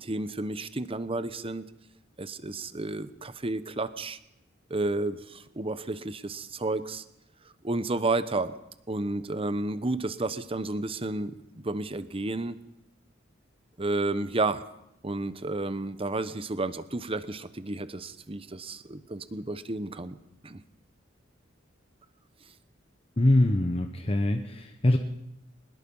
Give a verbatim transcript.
Themen für mich stinklangweilig sind. Es ist äh, Kaffee, Klatsch, äh, oberflächliches Zeugs und so weiter. Und ähm, gut, das lasse ich dann so ein bisschen über mich ergehen. Ähm, ja, und ähm, da weiß ich nicht so ganz, ob du vielleicht eine Strategie hättest, wie ich das ganz gut überstehen kann. Hm, okay. Ja,